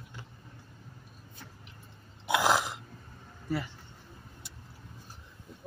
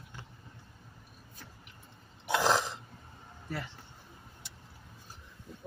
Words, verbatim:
Yeah.